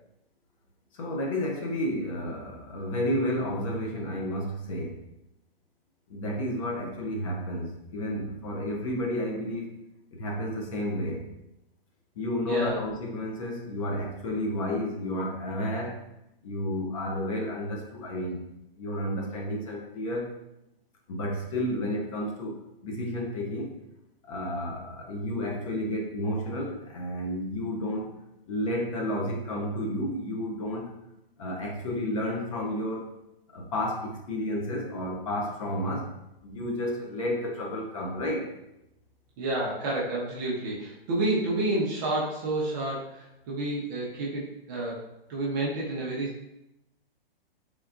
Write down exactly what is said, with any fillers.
So that is actually uh, a very well observation, I must say. That is what actually happens. Even for everybody, I believe it happens the same way. You know the Yeah, consequences, you are actually wise, you are aware, you are well understood. I mean, your understandings are clear, but still, when it comes to decision taking, uh, you actually get emotional and you don't let the logic come to you. You don't uh, actually learn from your uh, past experiences or past traumas. You just let the trouble come, right? yeah, correct, absolutely. To be to be in short, so short, to be uh, keep it uh, to be meant it in a very